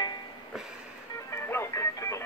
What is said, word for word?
Welcome to the